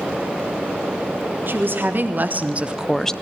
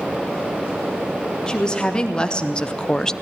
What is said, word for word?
She was having lessons, of course.